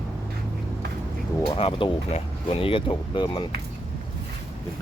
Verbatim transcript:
ตัวห้าประตูนะตัวนี้กระจกเดิมมัน